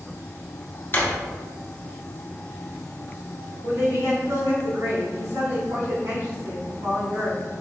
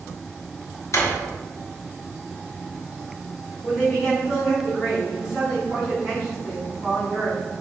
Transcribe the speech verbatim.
When they began filling up the grave, he suddenly pointed anxiously at the falling earth.